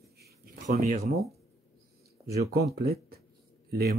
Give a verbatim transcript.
Premièrement, je complète les